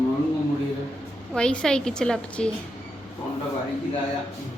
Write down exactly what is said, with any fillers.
வயசாயிக்குச்சுல அப்பச்சி. தொண்டை வலிக்குதாயா?